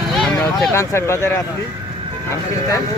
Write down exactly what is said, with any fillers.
আমরা হচ্ছে কানসাট বাজারে আসছি